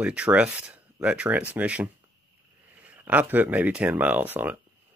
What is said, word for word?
I trust that transmission. I put maybe ten miles on it.